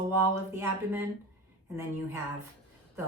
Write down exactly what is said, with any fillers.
wall of the abdomen, and then you have the